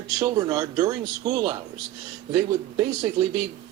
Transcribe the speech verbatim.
children are during school hours. They would basically be